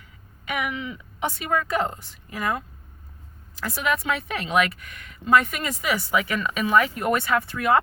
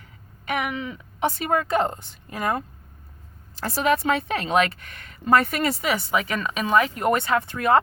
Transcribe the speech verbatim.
and I'll see where it goes, you know? And so that's my thing. Like, my thing is this, like, in, in life, you always have three options.